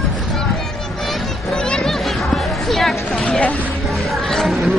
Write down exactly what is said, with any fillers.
Jak to nie?